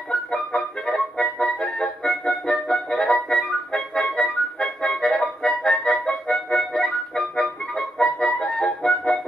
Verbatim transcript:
(no speech)